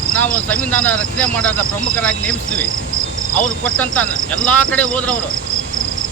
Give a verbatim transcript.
ನಾವು ಸಂವಿಧಾನ ರಚನೆ ಮಾಡೋದ ಪ್ರಮುಖರಾಗಿ ನೇಮಿಸ್ತೀವಿ. ಅವರು ಕೊಟ್ಟಂಥ ಎಲ್ಲ ಕಡೆ ಹೋದ್ರವರು